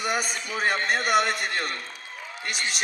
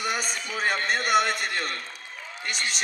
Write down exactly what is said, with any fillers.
Spor yapmaya davet ediyorum. Hiçbir şey